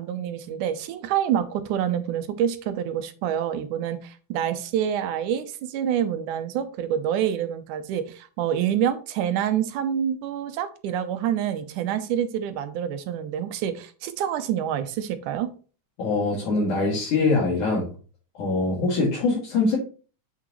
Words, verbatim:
감독님이신데 신카이 마코토라는 분을 소개시켜드리고 싶어요. 이분은 날씨의 아이, 스즈메의 문단속, 그리고 너의 이름은까지 어, 일명 재난 삼 부작이라고 하는 이 재난 시리즈를 만들어내셨는데 혹시 시청하신 영화 있으실까요? 어, 저는 날씨의 아이랑, 어, 혹시 초속 삼색?